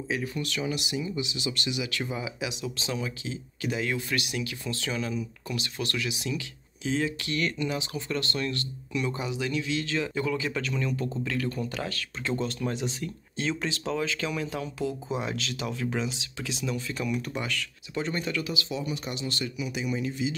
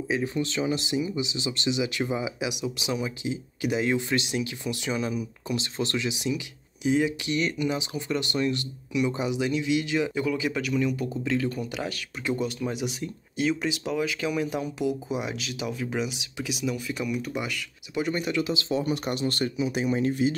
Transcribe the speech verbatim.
ele funciona assim, você só precisa ativar essa opção aqui, que daí o FreeSync funciona como se fosse o G-Sync. E aqui nas configurações, no meu caso da NVIDIA, eu coloquei para diminuir um pouco o brilho e o contraste, porque eu gosto mais assim. E o principal eu acho que é aumentar um pouco a Digital Vibrance, porque senão fica muito baixo. Você pode aumentar de outras formas, caso não, seja, não tenha uma NVIDIA.